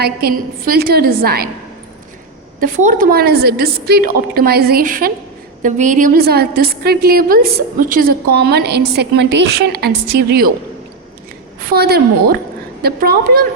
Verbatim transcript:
like in filter design. The fourth one is a discrete optimization. The variables are discrete labels, which is a common in segmentation and stereo. Furthermore, the problem